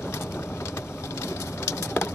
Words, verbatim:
(no speech)